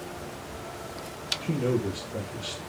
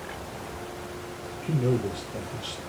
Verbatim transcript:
He noticed that his